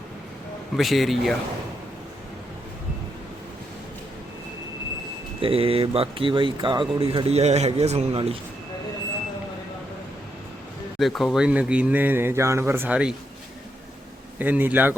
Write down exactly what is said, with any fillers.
ਬਸ਼ੇਰੀ ਆ। ਤੇ ਬਾਕੀ ਬਾਈ ਕਾਹ ਕੁੜੀ ਖੜੀ ਆ ਹੈਗੇ ਸੂਣ ਵਾਲੀ। ਦੇਖੋ ਬਾਈ ਨਗੀਨੇ ਨੇ ਜਾਨਵਰ ਸਾਰੀ। ਇਹ ਨੀਲਾ